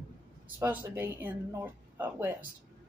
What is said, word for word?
It's supposed to be in the north uh, west.